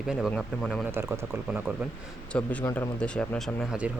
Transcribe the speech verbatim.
দিবেন এবং আপনি মনে মনে তার কথা কল্পনা করবেন। চব্বিশ ঘন্টার মধ্যে সে আপনার সামনে হাজির হবে।